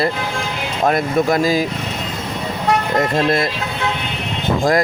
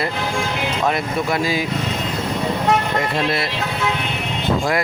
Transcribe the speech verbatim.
অনেক দোকানি এখানে হয়ে